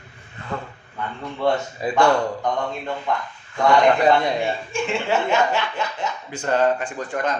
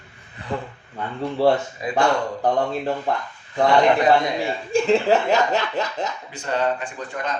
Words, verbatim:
Nanggung bos. Itu Pak, tolongin dong Pak. Kelarin di pandemi. Bisa kasih bocoran